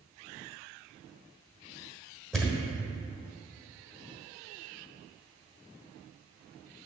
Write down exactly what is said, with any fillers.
(no speech)